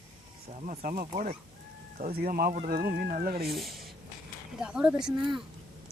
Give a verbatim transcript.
செம்ம செம்ம போடு. தவிசிக்கு தான் மாப்பிட்டு மீன் நல்லா கிடைக்குது. இது அதோட பெருசுண்ணா.